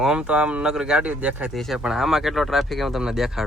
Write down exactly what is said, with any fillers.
આમ તો આમ નકર ગાડીઓ દેખાતી છે, પણ આમાં કેટલો ટ્રાફિક હું તમને દેખાડું.